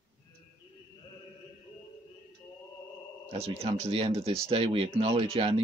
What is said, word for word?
As we come to the end of this day, we acknowledge our need